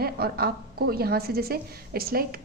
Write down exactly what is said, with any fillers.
और आपको यहाँ से जैसे इट्स लाइक